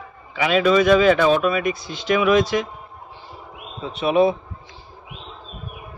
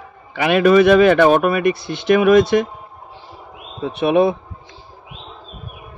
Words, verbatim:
Connect হয়ে যাবে। এটা অটোমেটিক সিস্টেম রয়েছে। তো চলো